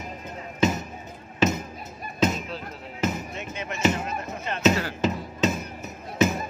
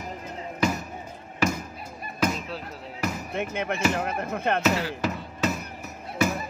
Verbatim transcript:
देखने पर